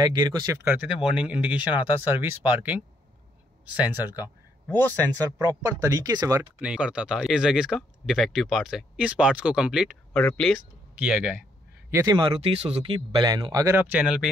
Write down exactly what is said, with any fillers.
Gear को shift करते थे वार्निंग इंडिकेशन आता सर्विस पार्किंग सेंसर का, वो सेंसर प्रॉपर तरीके से वर्क नहीं करता था। इस जगह इसका डिफेक्टिव पार्ट्स है, इस पार्ट्स को कंप्लीट और रिप्लेस किया गया है। ये थी मारुति सुजुकी बलेनो। अगर आप चैनल पे